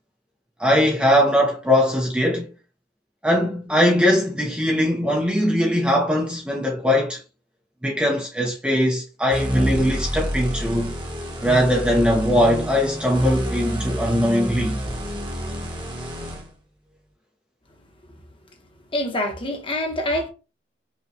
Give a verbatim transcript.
I have not processed yet, and I guess the healing only really happens when the quiet becomes a space I willingly step into rather than a void I stumble into unknowingly. Exactly, and I